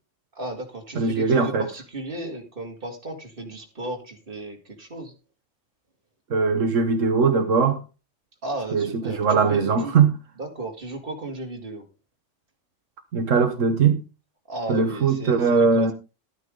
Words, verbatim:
Ah, d'accord. Tu Ça me fais quelque dirait chose en de fait. particulier comme passe-temps? Tu fais du sport, tu fais quelque chose? Euh, les jeux vidéo d'abord, Ah, c'est c'est super. toujours à Tu la fais, maison. tu... D'accord. Tu joues quoi comme jeu vidéo? Les Call of Duty, Ah le oui, foot, c'est c'est le euh, classique.